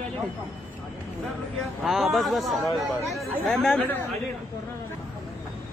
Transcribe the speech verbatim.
हाँ बस बस मैम मैम